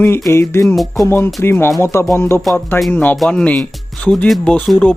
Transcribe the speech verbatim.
এই দিন মুখ্যমন্ত্রী মমতা বন্দ্যোপাধ্যায় নবান্নে সুজিত বসুর ও